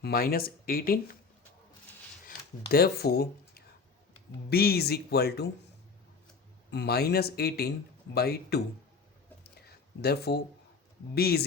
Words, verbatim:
minus eighteen. Therefore, B is equal to minus eighteen by two. Therefore, B is